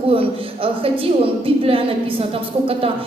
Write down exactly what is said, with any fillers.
Он ходил, он, Библия написана, там сколько-то